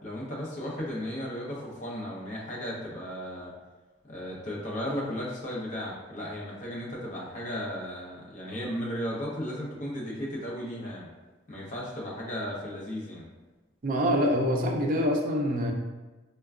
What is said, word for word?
لو انت بس واخد ان هي رياضه فور فن، او ان هي حاجه تبقى آه، ت- تغير لك اللايف ستايل بتاعك، لا هي محتاجه ان انت تبقى حاجه، يعني هي من الرياضات اللي لازم تكون ديديكيتد قوي ليها يعني. ما ينفعش تبقى حاجه في اللذيذ يعني. ما اه لا، هو صاحبي ده اصلا